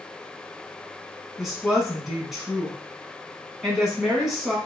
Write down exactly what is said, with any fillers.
This was indeed true, and as Mary saw